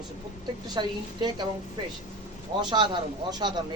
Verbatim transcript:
প্রত্যেকটা শাড়ি ইনটেক এবং ফ্রেশ, অসাধারণ অসাধারণ।